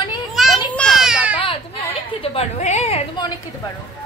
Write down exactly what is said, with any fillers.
অনেক অনেক খাও বাবা, তুমি অনেক খেতে পারো। হ্যাঁ হ্যাঁ তুমি অনেক খেতে পারো।